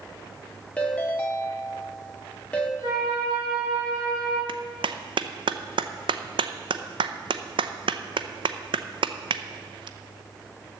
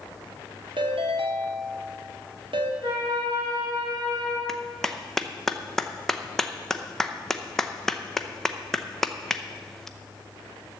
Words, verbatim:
(no speech)